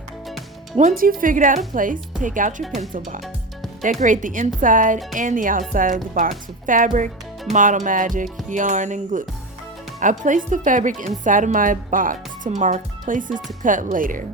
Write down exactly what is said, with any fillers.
Once you've figured out a place, take out your pencil box. Decorate the inside and the outside of the box with fabric, Model Magic, yarn, and glue. I placed the fabric inside of my box to mark places to cut later.